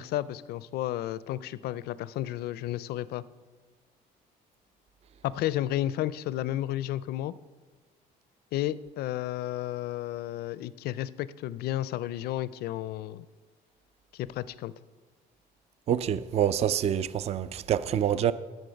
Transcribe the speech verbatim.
ça parce qu'en soi, euh, tant que je suis pas avec la personne, je, je ne saurais pas. Après, j'aimerais une femme qui soit de la même religion que moi et, euh, et qui respecte bien sa religion et qui est, en, qui est pratiquante. Ok, bon, ça c'est, je pense, un critère primordial.